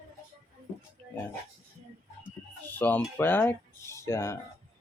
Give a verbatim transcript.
Yan. Sampai. Yan.